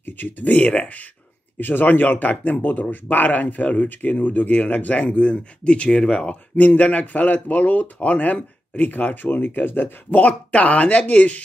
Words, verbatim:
kicsit véres, és az angyalkák nem bodoros bárányfelhőcskén üldögélnek zengőn, dicsérve a mindenek felett valót, hanem rikácsolni kezdett. Vattán, egész